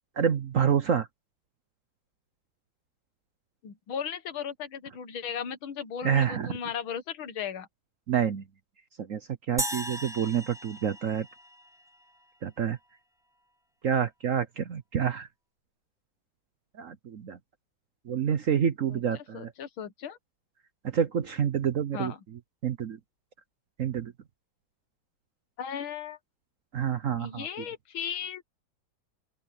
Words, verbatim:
अरे भरोसा। बोलने से भरोसा कैसे टूट जाएगा? मैं तुमसे बोल रही हूँ तो एह, तुम्हारा भरोसा टूट जाएगा? नहीं नहीं नहीं, ऐसा ऐसा क्या चीज है जो बोलने पर टूट जाता है, जाता है? क्या क्या क्या क्या क्या टूट जाता है, बोलने से ही टूट सोचो जाता है? सोचो सोचो। अच्छा कुछ हिंट दे दो मेरे को हाँ। प्लीज, हिंट दे दो, हिंट दे दो। अ, हाँ हाँ हाँ ये प्लीज। चीज